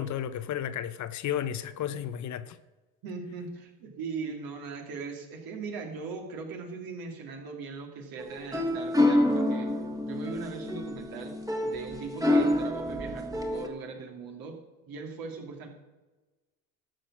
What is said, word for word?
todo lo que fuera la calefacción y esas cosas, imagínate. Ujú. Y no, nada que ver. Es, es que, mira, yo creo que no estoy dimensionando bien lo que sea tener adaptarse, porque yo me vi una vez un documental de un tipo que su trabajo es viajar por todos los lugares del mundo y él fue supuestamente